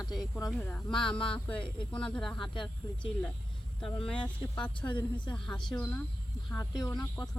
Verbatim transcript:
হাঁটে এই কোনা ধরা মা মা এই কোনা ধরা হাঁটে আর খালি চিল্লায়। তারপর মেয়ে আজকে পাঁচ ছয় দিন হয়েছে হাসেও না, হাঁটেও না, কথা